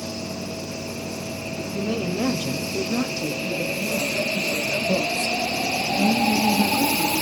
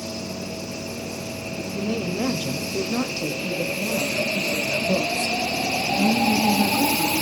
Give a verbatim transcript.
You may imagine it did not take me very long to get the book.